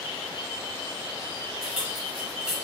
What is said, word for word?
(no speech)